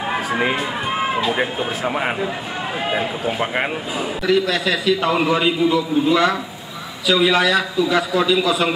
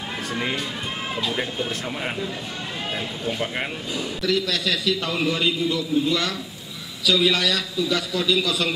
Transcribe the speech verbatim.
Di sini kemudian kebersamaan dan kekompakan. Menteri P S S I tahun dua ribu dua puluh dua sewilayah tugas Kodim nol